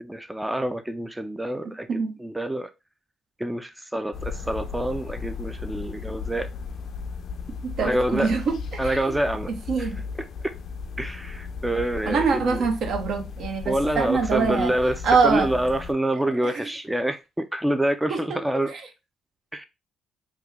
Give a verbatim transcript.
عشان العقرب أكيد مش الدلو، أكيد مم. الدلو أكيد مش السرط السرطان، أكيد مش الجوزاء. انت أنا جوزاء بتقول أنا جوزاء عامة. الفيل. تمام انا يعني انا بفهم في الابراج يعني، بس ولا أنا فاهمه اللي أقسم بالله، هو بس كل اللي اه أعرفه إن أنا برج وحش يعني. كل ده كل اللي أعرفه.